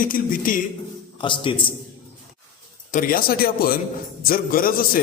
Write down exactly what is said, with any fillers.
देखील भीती असतेच. तर यासाठी आपण जर गरज असेल